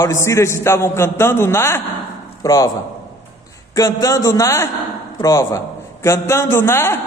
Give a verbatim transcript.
Paulo e Silas estavam cantando na prova, cantando na prova, cantando na